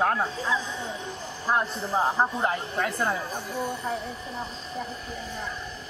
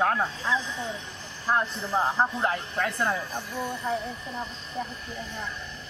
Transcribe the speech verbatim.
أنا ها سيدما ها كل عيد عيسنا أبو هاي عيسنا بس تحكي أنا